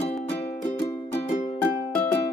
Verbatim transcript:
(no speech)